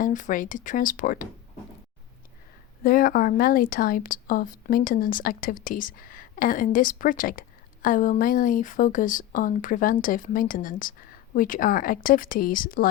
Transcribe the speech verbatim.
and freight transport. There are many types of maintenance activities, and in this project, I will mainly focus on preventive maintenance, which are activities like